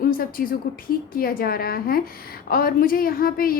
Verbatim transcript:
उन सब चीज़ों को ठीक किया जा रहा है। और मुझे यहाँ पे